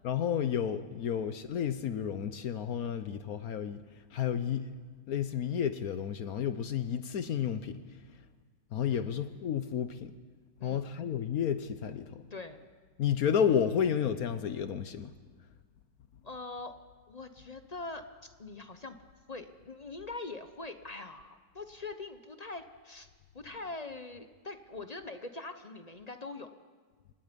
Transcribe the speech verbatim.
然后有有类似于容器，然后呢里头还有一还有一类似于液体的东西，然后又不是一次性用品，然后也不是护肤品，然后它有液体在里头。对，你觉得我会拥有这样子一个东西吗？呃，我觉得你好像不会，你应该也会。哎呀，不确定，不太不太，但我觉得每个家庭里面应该都有。